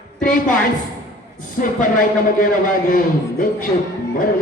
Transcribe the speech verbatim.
Three points. Super right na mag-ina bagay. Next shot.